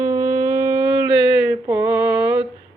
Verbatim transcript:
পথ